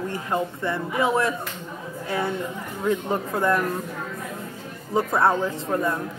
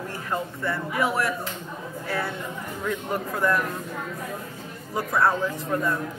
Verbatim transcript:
we help them deal with and re look for them, look for outlets for them.